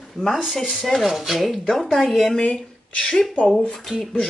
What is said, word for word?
Masę serowej dodajemy trzy połówki